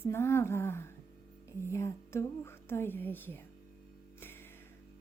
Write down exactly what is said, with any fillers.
Знала я ту, хто я є.